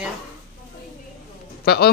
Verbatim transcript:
But